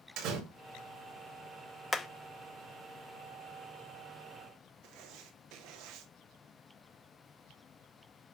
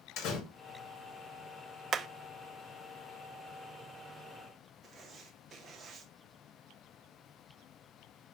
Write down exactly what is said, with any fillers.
(no speech)